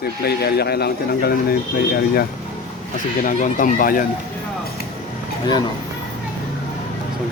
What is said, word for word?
Yung play area, kailangan tinanggalan na yung play area kasi ginagawang tambayan. Ayan o.